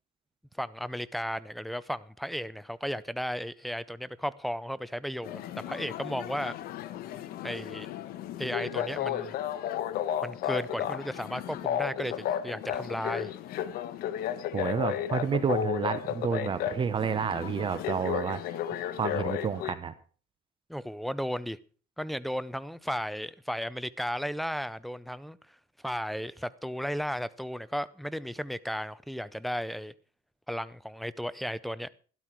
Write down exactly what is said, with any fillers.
ฝั่งอเมริกาเนี่ยหรือว่าฝั่งพระเอกเนี่ยเขาก็อยากจะได้ไอ้ เอ ไอ ตัวเนี้ยไปครอบครองเพื่อไปใช้ประโยชน์แต่พระเอกก็มองว่าไอ้ เอ ไอ ตัวเนี้ยมันมันเกินกว่าที่มนุษย์จะสามารถควบคุมได้ก็เลยอยากจะทำลายโหยแบบเพราะที่ไม่โดนรัดโดนแบบประเทศเขาไล่ล่าเหรอพี่แบบเราแบบว่าความเห็นไม่ตรงกันอะโอ้โหก็โดนดิก็เนี่ยโดนทั้งฝ่ายฝ่ายอเมริกาไล่ล่าโดนทั้งฝ่ายศัตรูไล่ล่าศัตรูเนี่ยก็ไม่ได้มีแค่อเมริกาเนาะที่อยากจะได้ไอ้พลังของไอ้ตัว เอ ไอ ตัวเนี้ย